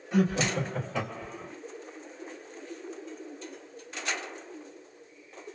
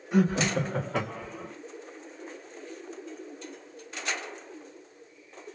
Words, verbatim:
(no speech)